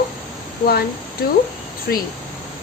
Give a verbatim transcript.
one, two, three.